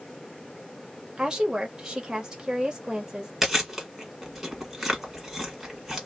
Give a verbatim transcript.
As she worked, she cast curious glances